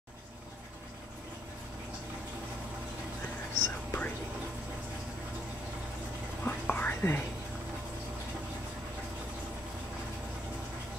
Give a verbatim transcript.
So pretty. What are they?